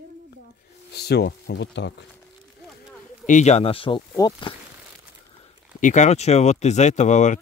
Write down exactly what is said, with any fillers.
Все, вот так. И я нашел. Оп. И, короче, вот из-за этого